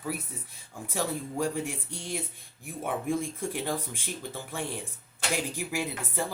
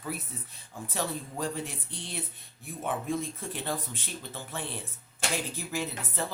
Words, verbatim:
priestess, I'm telling you, whoever this is, you are really cooking up some shit with them plans. Baby, get ready to celebrate.